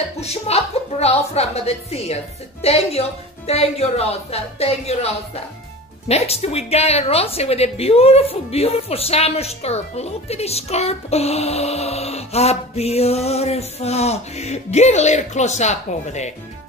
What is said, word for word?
push them up bra framme det ses. Thank you, thank you Rosa, thank you Rosa. Next we got Rosa with a beautiful, beautiful summer skirt. Look at this skirt. Oh, how beautiful. Get a little close up over there.